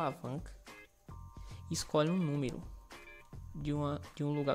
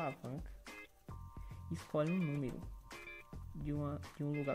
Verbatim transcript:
alavanca, escolhe um número de, uma, de um lugar